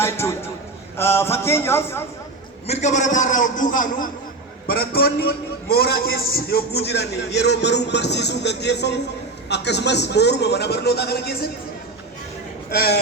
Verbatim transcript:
Fakkeenyaaf mirga barataarraa hogguu kaanu barattoonni mooraa keessa yogguu jiran yeroo baruun barsiisuu gaggeeffamu akkasumas mooruma mana barnootaa kana keessatti